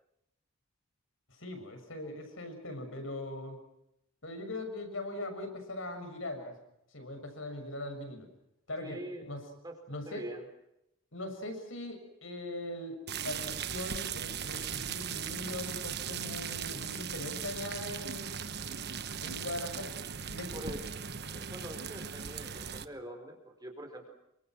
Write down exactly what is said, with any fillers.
Sí, pues ese, ese es el tema, pero, pero yo creo que ya voy a, voy a empezar a migrar. a- Sí, voy a empezar a migrar al vinilo. Claro que no, Sí, s- no bastante sé, bien. no sé si el- la relación entre C D y vinilo es muy diferente acá en, en toda la gente. Es por el, es, bueno, eso depende, depende de dónde, porque yo, por ejemplo,